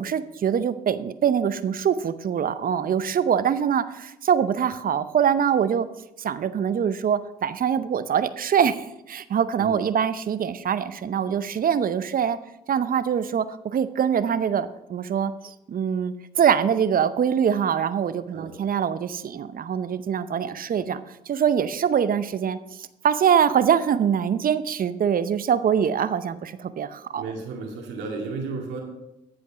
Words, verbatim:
我是觉得就被被那个什么束缚住了，嗯，有试过，但是呢，效果不太好。后来呢，我就想着可能就是说晚上要不我早点睡，然后可能我一般十一点、十二点睡，那我就十点左右睡。这样的话就是说我可以跟着它这个怎么说，嗯，自然的这个规律哈，然后我就可能天亮了我就醒，然后呢就尽量早点睡，这样就说也试过一段时间，发现好像很难坚持，对，就效果也好像不是特别好。没错没错，是了解。因为就是说